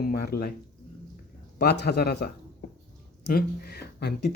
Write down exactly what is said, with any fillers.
मारलाय पाच हजाराचा आणि तिथे